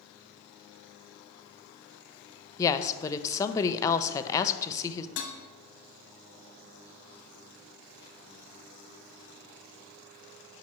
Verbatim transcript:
Yes, but if somebody else had asked to see his...